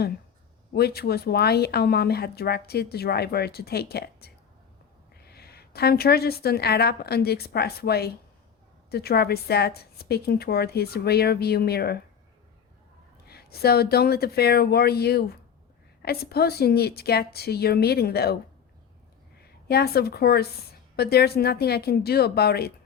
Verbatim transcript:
which was why Al-Mami had directed the driver to take it. Time charges don't add up on the expressway, the driver said, speaking toward his rear view mirror. So don't let the fare worry you. I suppose you need to get to your meeting though. Yes, of course, but there's nothing I can do about it,